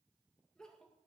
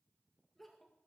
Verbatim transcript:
No.